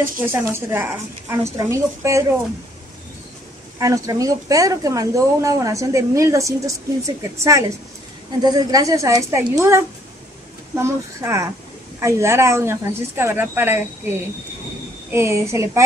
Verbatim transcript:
Después a nuestra a nuestro amigo Pedro, a nuestro amigo Pedro que mandó una donación de mil doscientos quince quetzales. Entonces, gracias a esta ayuda vamos a ayudar a doña Francisca, ¿verdad? Para que eh, se le pague